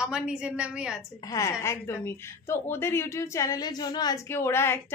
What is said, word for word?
আমার নিজের নামেই আছে। হ্যাঁ একদমই। তো ওদের ইউটিউব চ্যানেলের জন্য আজকে ওরা একটা